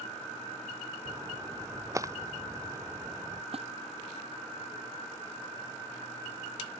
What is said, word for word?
(no speech)